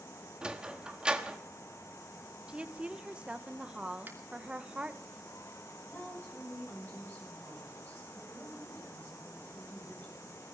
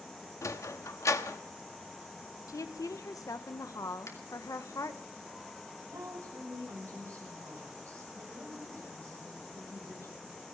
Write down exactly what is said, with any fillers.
She had seated herself in the hall, for her heart fell from the engine to the wheels.